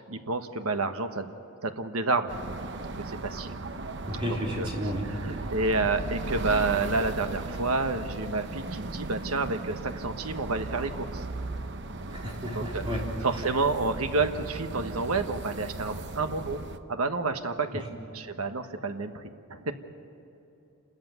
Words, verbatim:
ils pensent que bah, l'argent ça, ça tombe des arbres, que c'est facile. Donc, euh, et, euh, et que bah, là la dernière fois j'ai eu ma fille qui me dit bah tiens avec cinq centimes on va aller faire les courses. Donc ouais. Forcément on rigole tout de suite en disant ouais bon, on va aller acheter un, un bonbon. Ah bah non on va acheter un paquet. Je fais bah non c'est pas le même prix.